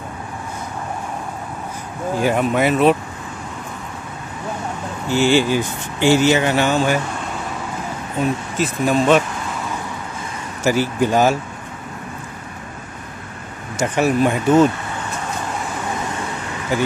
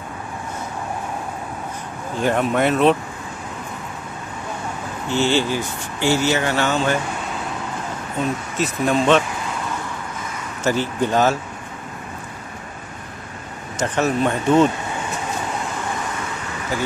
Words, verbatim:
यह main road, ये इस एरिया का नाम है उनतीस नंबर तरीक बिलाल, दखल महदूद।